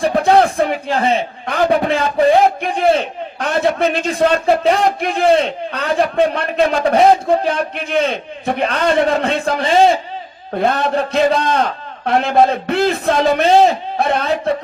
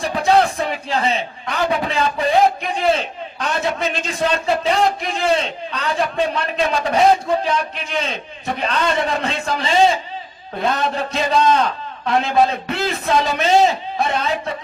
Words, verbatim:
पचास समितियां हैं, आप अपने आप को एक कीजिए, आज अपने निजी स्वार्थ का त्याग कीजिए, आज अपने मन के मतभेद को त्याग कीजिए, क्योंकि आज अगर नहीं संभले तो याद रखिएगा आने वाले बीस सालों में अरे आए तो